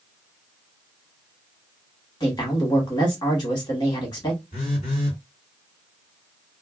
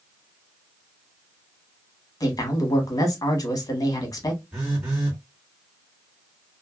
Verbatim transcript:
They found the work less arduous than they had expected.